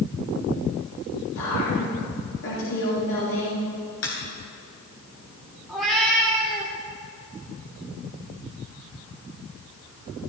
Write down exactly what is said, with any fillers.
Right to the old building.